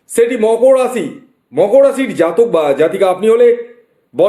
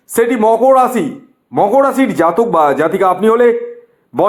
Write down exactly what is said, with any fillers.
সেটি মকর রাশি। মকর রাশির জাতক বা জাতিকা আপনি হলে